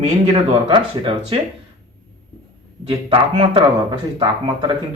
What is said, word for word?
main যেটা দরকার সেটা হচ্ছে যে তাপমাত্রা দরকার, সেই তাপমাত্রা কিন্তু